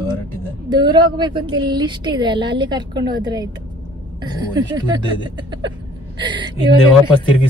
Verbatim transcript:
ದೂರ ಹೋಗ್ಬೇಕು ಅಂತ ಇಲ್ಲಿ ಇಷ್ಟ ಇದೆ ಅಲ್ಲ, ಅಲ್ಲಿ ಕರ್ಕೊಂಡು ಹೋದ್ರೆ ಆಯ್ತು. ವಾಪಸ್ ತಿರುಗಿ